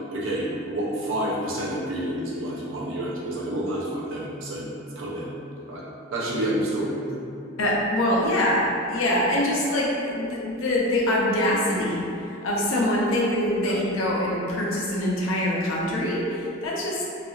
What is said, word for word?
okay, what five percent ingredients would you like to be part of the U N? And it's like, well, ninety-five don't. So it's kind of it. Right. That should be end of story. Uh, well, yeah, yeah, and just like the, the the audacity of someone thinking they can go and purchase an entire country, that's just